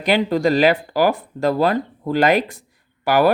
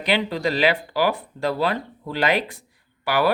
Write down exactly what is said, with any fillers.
second to the left of the one who likes power